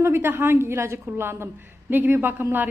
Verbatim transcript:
Bir de hangi ilacı kullandım, ne gibi bakımlar